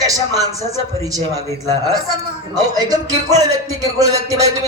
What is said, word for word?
अशा माणसाचा परिचय मागितला. एकदम किरकोळ व्यक्ती किरकोळ व्यक्ती बाई तुम्ही